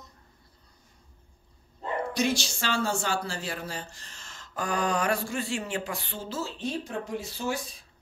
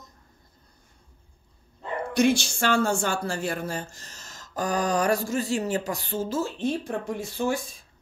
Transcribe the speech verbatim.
три часа назад, наверное. Разгрузи мне посуду и пропылесось